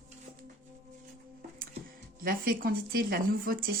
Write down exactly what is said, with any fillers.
La fécondité, de la nouveauté.